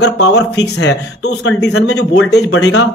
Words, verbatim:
अगर power fix है तो उस कंडीशन में जो वोल्टेज बढ़ेगा